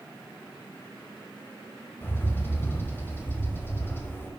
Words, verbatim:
(no speech)